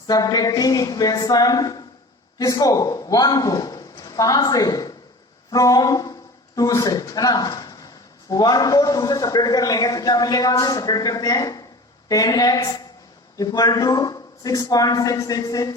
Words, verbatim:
Subtracting equation किसको, one को, कहां से, फ्रॉम टू से, है ना। वन को टू से सेपरेट कर लेंगे तो क्या मिलेगा हमें, सेपरेट करते हैं, ten x equal to six point six six six